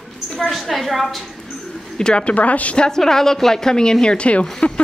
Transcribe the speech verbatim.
The brush that I dropped. You dropped a brush? That's what I look like coming in here too.